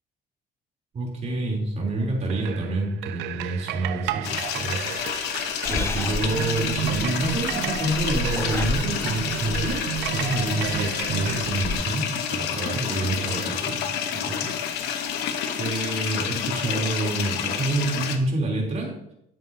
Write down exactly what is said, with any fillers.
Ok, a mí me encantaría también que me mencionaras esa historia, porque yo, y, y no solo es esa parte de lo realmente como, como tienes, tienes alguna experiencia con medicina, aparte de un abordaje, eh, he escuchado, o sea, no me gusta mucho la letra,